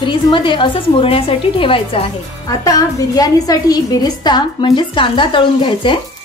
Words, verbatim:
Fridge मध्ये असंच मुरण्यासाठी ठेवायचं आहे। आता बिर्याणीसाठी बिरिस्ता म्हणजेच कांदा तळून घ्यायचे।